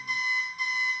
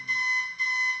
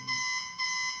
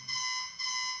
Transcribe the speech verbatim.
(no speech)